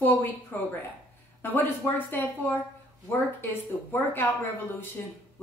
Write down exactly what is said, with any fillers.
four-week program. Now, what does WORK stand for? WORK is the Workout Revolution